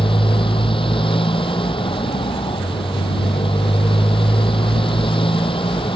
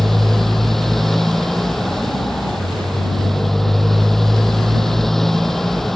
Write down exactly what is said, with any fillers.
(no speech)